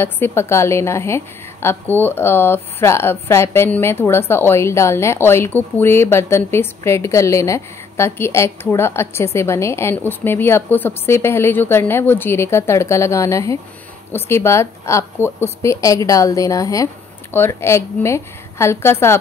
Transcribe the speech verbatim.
अलग से पका लेना है। आपको फ्रा, फ्राई पैन में थोड़ा सा ऑयल डालना है। ऑयल को पूरे बर्तन पे स्प्रेड कर लेना है ताकि एग थोड़ा अच्छे से बने। एंड उसमें भी आपको सबसे पहले जो करना है वो जीरे का तड़का लगाना है। उसके बाद आपको उस पर एग डाल देना है और एग में हल्का सा